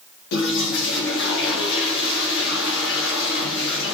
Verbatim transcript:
(no speech)